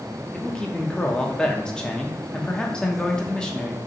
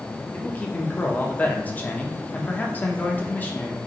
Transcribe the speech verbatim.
It will keep me in curl all the better, Miss Channing, and perhaps I'm going to the missionary.